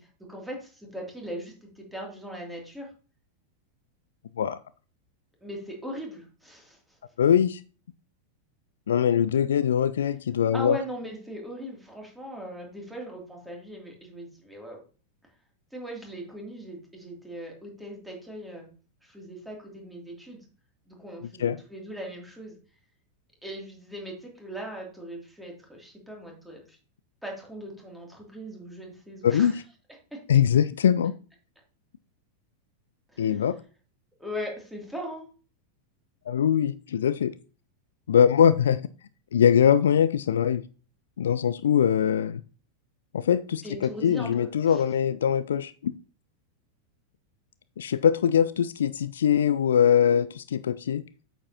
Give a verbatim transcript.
Donc en fait, ce papier, il a juste été perdu dans la nature. Waouh! Mais c'est horrible. Ah bah oui. Non, mais le degré de regret qu'il doit Ah ouais, avoir. non, mais c'est horrible. Franchement, heu, des fois, je repense à lui et me je me dis: «Mais waouh!» Tu sais, moi, je l'ai connu, j'ét j'étais, heu, hôtesse d'accueil, heu, je faisais ça à côté de mes études. Donc on faisait OK. tous les deux la même chose et je lui disais: «Mais tu sais que là, tu aurais pu être, je sais pas moi, tu aurais pu patron de ton entreprise ou je ne sais où». Bah oui, exactement. Et bah, Ouais, c'est fort, hein? ah oui, oui, tout à fait. Bah moi, il y a grave moyen que ça m'arrive. Dans le sens où, heu, en fait, tout ce Tu qui est étourdi papier, un je le mets peu? toujours dans mes dans mes poches. Je fais pas trop gaffe, tout ce qui est ticket ou heu, tout ce qui est papier.